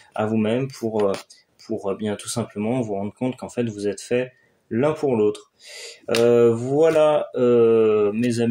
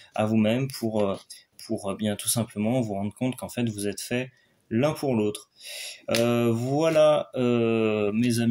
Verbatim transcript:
à vous-même pour, pour bien tout simplement vous rendre compte qu'en fait vous êtes fait l'un pour l'autre. Euh, voilà euh, mes amis.